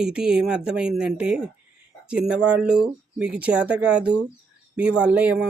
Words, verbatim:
ఇది ఏమర్థమైందంటే చిన్నవాళ్ళు మీకు చేత కాదు, మీ వల్ల ఏమో